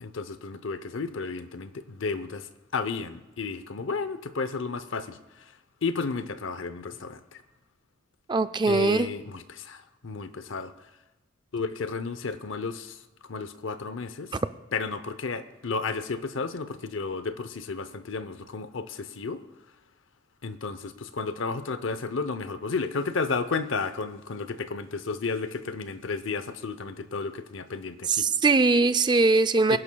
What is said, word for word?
Entonces pues me tuve que salir, pero evidentemente deudas habían. Y dije como, bueno, que puede ser lo más fácil. Y pues me metí a trabajar en un restaurante. Ok. Eh, muy pesado, muy pesado. Tuve que renunciar como a los, como a los cuatro meses, pero no porque lo haya sido pesado, sino porque yo de por sí soy bastante, llamémoslo como obsesivo. Entonces, pues cuando trabajo trato de hacerlo lo mejor posible. Creo que te has dado cuenta con, con lo que te comenté estos días de que terminé en tres días absolutamente todo lo que tenía pendiente aquí. Sí, sí, sí, me